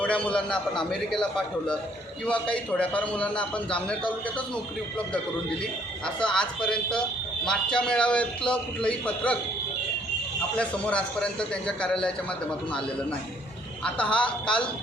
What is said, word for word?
थोड्या मुलांना आपण अमेरिकेला पाठवलं किंवा काही थोड्याफार मुलांना आपण जामनेर तालुक्यातच नोकरी उपलब्ध करून दिली, असं आजपर्यंत मागच्या मेळाव्यातलं कुठलंही पत्रक आपल्यासमोर आजपर्यंत त्यांच्या कार्यालयाच्या माध्यमातून आलेलं नाही. आता हा काल